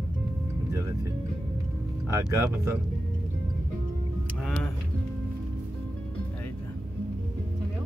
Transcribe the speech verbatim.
Jealousy. Agak pasal. Ah.